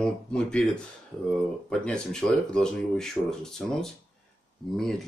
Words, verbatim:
Мы перед поднятием человека должны его еще раз растянуть медленно.